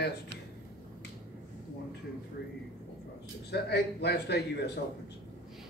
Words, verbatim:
Last one, two, three, four, five, six, seven, eight last eight U S Opens.